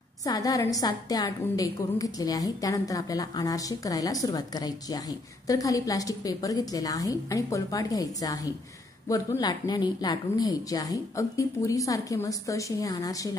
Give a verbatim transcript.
साधारण सात ते आठ उंडे करून घेतलेले आहेत. त्यानंतर आपल्याला अनारसे करायला सुरुवात करायची आहे. तर खाली प्लास्टिक पेपर घेतलेला आहे आणि पोलपाट घ्यायचा आहे. वरतून लाटण्याने लाटून घ्यायचे आहे. अगदी पुरी सारखे मस्त असे हे अनारसे